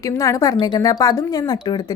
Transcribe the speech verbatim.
എന്നാണ് പറഞ്ഞേക്കുന്നത്. അപ്പോൾ അതും ഞാൻ നട്ടുകൊടുത്തിട്ടുണ്ട്.